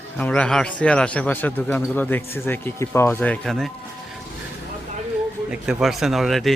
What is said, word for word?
আমরা হাঁটছি আর আশেপাশের দোকানগুলো দেখছি যে কি কি পাওয়া যায় এখানে। দেখতে পারছেন অলরেডি